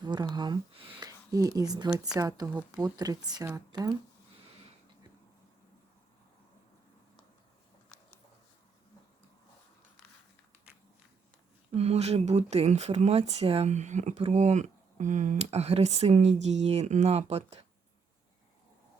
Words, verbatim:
ворогам. І із двадцятого по тридцяте. Може бути інформація про агресивні дії, напад